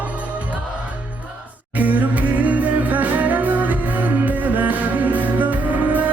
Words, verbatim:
그렇게